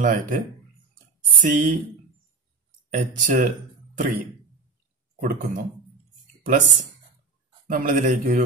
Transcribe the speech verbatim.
ആയിട്ട് C H three കൊടുക്കുന്നു. Plus നമ്മളിതിലേക്ക് ഒരു